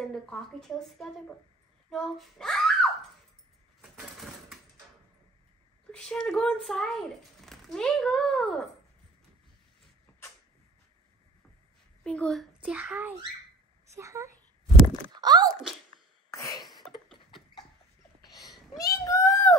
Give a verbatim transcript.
and the cockatiels together, but no. No! Look, she's trying to go inside. Mango! Mango, say hi. Say hi. Oh! Mango!